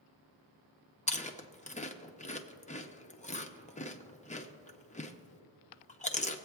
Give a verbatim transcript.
(no speech)